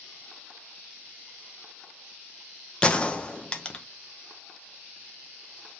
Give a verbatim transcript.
(no speech)